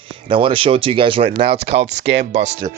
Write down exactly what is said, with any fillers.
And I want to show it to you guys right now. It's called Scam Buster.